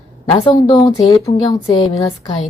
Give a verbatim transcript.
나성동 제일풍경채 위너스카이